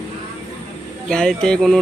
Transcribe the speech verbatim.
গাড়িতে কোনো